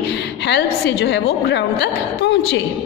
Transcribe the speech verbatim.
Help से जो है वो ग्राउंड तक पहुँचे।